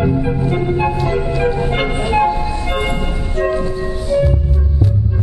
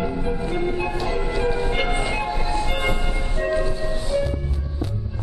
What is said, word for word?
(no speech)